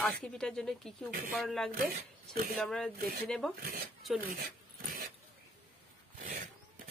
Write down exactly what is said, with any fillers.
আখি পিঠার জন্য কি কি উপকরণ লাগবে সেগুলো আমরা দেখে নেব। চলুন।